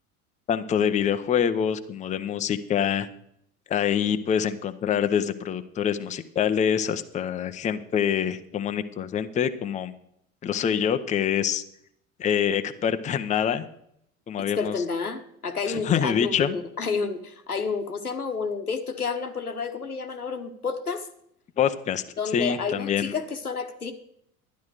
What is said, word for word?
tanto de videojuegos como de música. Ahí puedes encontrar desde productores musicales hasta gente común y corriente, como lo soy yo, que es eh, experta en nada, como Experto en habíamos nada. Acá hay un, hay dicho. un, hay un, hay un, ¿cómo se llama? Un de esto que hablan por la radio, ¿cómo le llaman ahora? Un podcast, Podcast, donde sí, hay dos chicas también. que son actrices